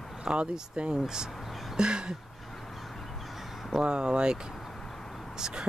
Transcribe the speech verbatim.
all these things. Wow, like, it's crazy.